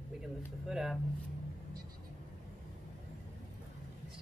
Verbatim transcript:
We can lift the foot up.